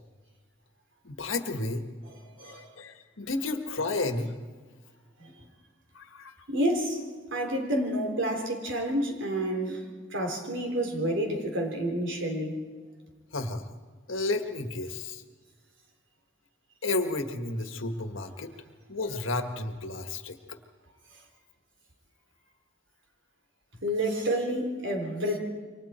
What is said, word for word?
By the way, did you try any? Yes, I did the no plastic challenge, and trust me, it was very difficult initially. Haha, let me guess. Everything in the supermarket was wrapped in plastic. Literally everything.